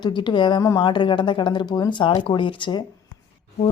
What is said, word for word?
தூக்கிட்டு வேகமாக மாடு கிடந்தா கிடந்துட்டு போகுதுன்னு சாலைக்கு ஓடிடுச்சு.